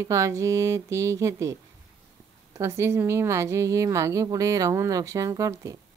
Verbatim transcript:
काळजी ती घेते, तशीच मी माझेही मागे पुढे राहून रक्षण करते.